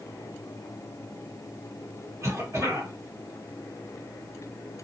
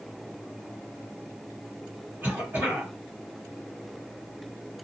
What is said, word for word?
(no speech)